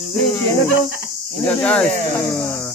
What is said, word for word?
Sini tuh. Enggak guys.